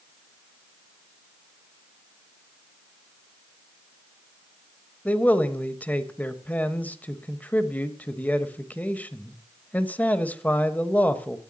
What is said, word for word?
They willingly take their pens to contribute to the edification and satisfy the lawful